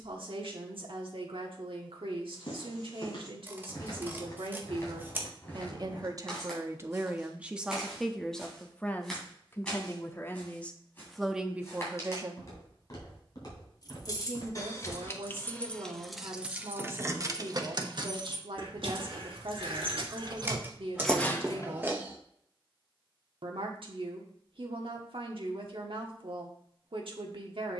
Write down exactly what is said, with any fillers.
pulsations, as they gradually increased, soon changed into a species of brain fever, and in her temporary delirium, she saw the figures of her friends contending with her enemies, floating before her vision. The king, therefore, was seated alone at a small central table, which, like the desk of the president, overlooked the adjoining tables. Remark to you, he will not find you with your mouth full, which would be very